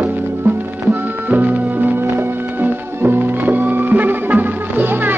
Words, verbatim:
(no speech)